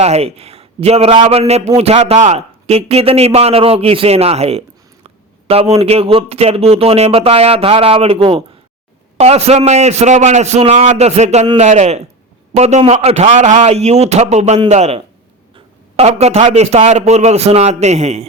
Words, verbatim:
है। जब रावण ने पूछा था कि कितनी बानरों की सेना है, तब उनके गुप्तचर दूतों ने बताया था रावण को, असमय श्रवण सुना दस कंधर, पद्म अठारह यूथप बंदर। अब कथा विस्तार पूर्वक सुनाते हैं।